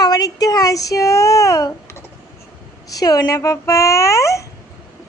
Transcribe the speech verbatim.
আবার একটু হাসো সোনা পাপা।